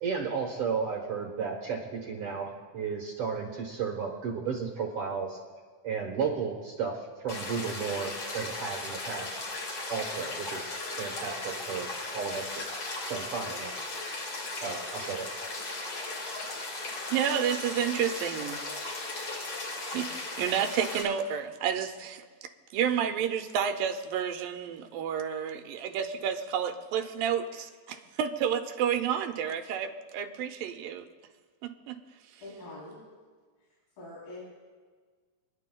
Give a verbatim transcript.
And also, I've heard that ChatGPT now is starting to serve up Google Business Profiles and local stuff from Google more than it has in the past also, which is fantastic for all of us at some time. Uh, I'll say that. No, this is interesting. You- You're not taking over. I just, you're my Reader's Digest version, or I guess you guys call it Cliff Notes to what's going on, Derek. I, I appreciate you. And Connie for it